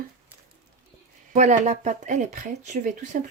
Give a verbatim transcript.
Voilà, la pâte elle est prête. Je vais tout simplement